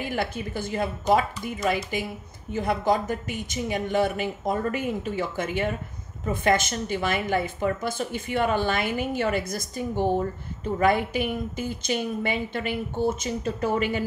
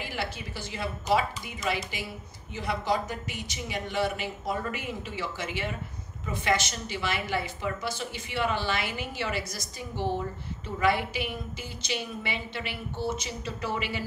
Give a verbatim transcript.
lucky because you have got the writing, you have got the teaching and learning already into your career, profession, divine life purpose. So if you are aligning your existing goal to writing, teaching, mentoring, coaching, tutoring and